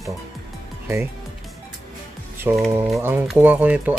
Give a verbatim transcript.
to. Okay? So, ang kuha ko nito